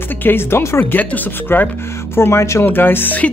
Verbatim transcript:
the case, don't forget to subscribe for my channel, guys. Hit